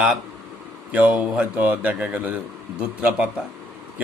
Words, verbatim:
রাত, কেউ হয়তো দেখা গেল ধুতরা পাতা।